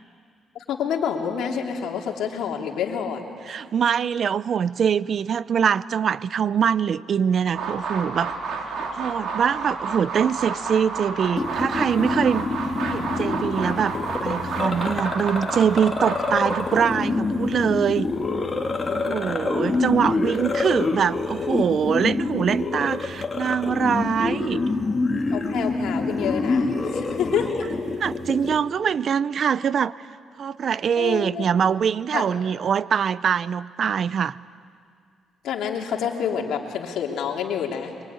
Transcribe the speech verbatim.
แล้วเขาก็ไม่บอกล่วงหน้าใช่ไหมคะว่าเขาจะถอดหรือไม่ถอด? ไม่ แล้ว โอ้โฮ เจบี ถ้าเวลาจังหวะที่เขามันหรืออินเนี่ยนะ คือ โอ้โฮ แบบโหดมาก แบบ โอ้โฮ เต้นเซกซี เจบี ถ้าใครไม่เคยเห็น เจบี แล้วแบบไปคอนเนี่ย โดน เจบี ตบตายทุกรายค่ะ พูดเลย โอ้โฮ จังหวะวิ่งคือแบบ โอ้โฮ เล่นหูเล่นตา นางร้าย เขาแพรว ๆ ขึ้นเยอะนะ แบบ จินยองก็เหมือนกันค่ะ คือแบบพ่อพระเอเกเนี่ยมาวิ่งแถวนี้ โอ๊ย ตาย ๆ นกตายค่ะ ก่อนหน้านี้เขาจะฟีลเหมือนแบบเขิน ๆ น้องกันอยู่นะ